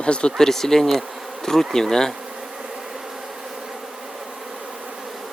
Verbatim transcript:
У нас тут переселение трутнев, да?